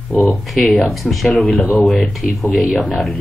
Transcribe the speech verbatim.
okay, अब इसमें shallow भी लगा हुआ है, ठीक हो गया, ये आपने